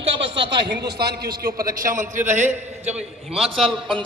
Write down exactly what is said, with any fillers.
का बचता था हिंदुस्तान की, उसके ऊपर रक्षा मंत्री रहे। जब हिमाचल